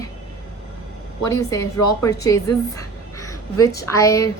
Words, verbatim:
what do you say, raw purchases, which I